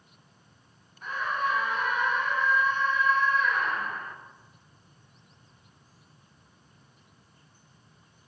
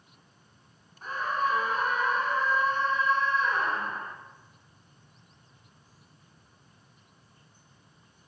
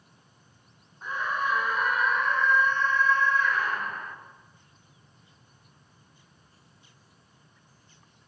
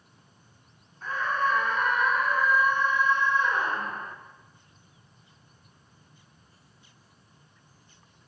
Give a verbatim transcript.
(no speech)